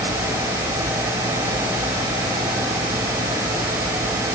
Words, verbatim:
(no speech)